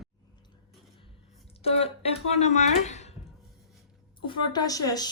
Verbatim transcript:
তো এখন আমার উপরটা শেষ।